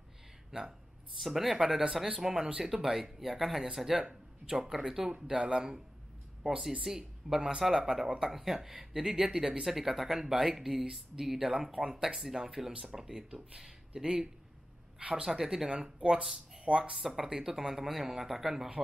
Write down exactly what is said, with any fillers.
Nah, sebenarnya pada dasarnya semua manusia itu baik, ya kan, hanya saja Joker itu dalam posisi bermasalah pada otaknya. Jadi dia tidak bisa dikatakan baik di di dalam konteks di dalam film seperti itu. Jadi harus hati-hati dengan quotes hoax seperti itu, teman-teman, yang mengatakan bahwa